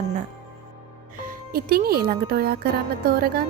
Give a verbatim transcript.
ඉතින් ඊළඟට ඔයා කරන්න තෝරගන්න